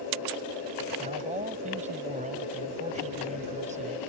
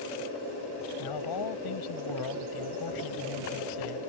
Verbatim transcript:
Now, of all things in the world, the most important thing is inside.